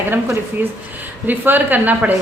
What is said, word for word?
Diagram को रिफीज refer करना पड़ेगा।